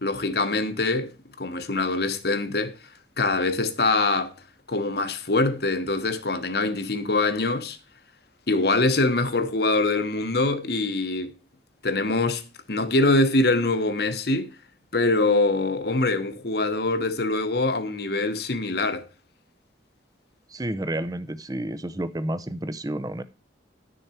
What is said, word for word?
lógicamente, como es un adolescente, cada vez está como más fuerte. Entonces, cuando tenga veinticinco años, igual es el mejor jugador del mundo y tenemos, no quiero decir el nuevo Messi, pero, hombre, un jugador, desde luego, a un nivel similar. Sí, realmente sí, eso es lo que más impresiona,